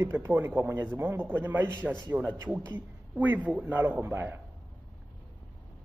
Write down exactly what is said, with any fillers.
peponi kwa Mwenyezi Mungu kwenye maisha yasiyo na chuki, wivu na roho mbaya.